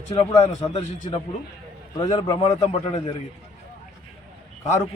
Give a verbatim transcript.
వచ్చినప్పుడు ఆయన సందర్శించినప్పుడు ప్రజలు బ్రహ్మరథం పట్టడం జరిగింది. కారు